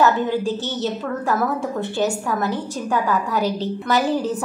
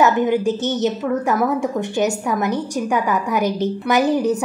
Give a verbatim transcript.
అభివృద్ధికి ఎప్పుడు తమ వంతు కృషి చేస్తామని చింతా తాతారెడ్డి మల్లిడి